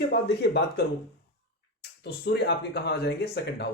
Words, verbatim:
इसके बाद देखिए बात करूं तो सूर्य आपके कहां आ जाएंगे, सेकंड हाउस।